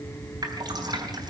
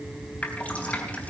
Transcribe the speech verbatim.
(no speech)